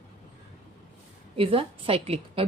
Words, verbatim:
is a cyclic. A